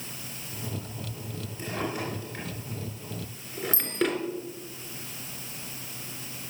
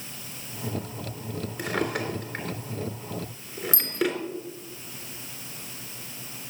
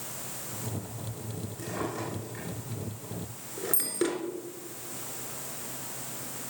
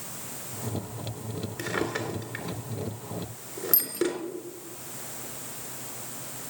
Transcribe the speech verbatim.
(no speech)